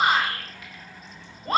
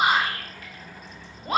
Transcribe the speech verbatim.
(no speech)